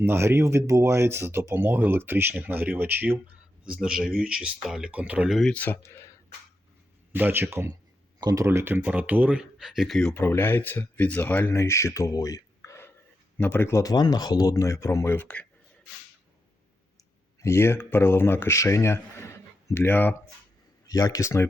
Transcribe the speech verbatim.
Нагрів відбувається за допомогою електричних нагрівачів з нержавіючої сталі. Контролюється датчиком контролю температури, який управляється від загальної щитової. Наприклад, ванна холодної промивки. Є переливна кишеня для якісної